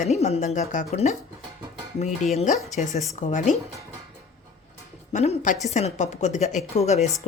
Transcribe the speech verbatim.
అని మందంగా కాకుండా మీడియంగా చేసేసుకోవాలి. మనం పచ్చిశనగపప్పు కొద్దిగా ఎక్కువగా వేసుకుంటాం.